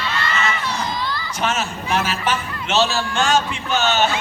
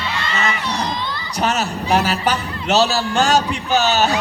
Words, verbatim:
Chana, banat pa? Lola Ma people.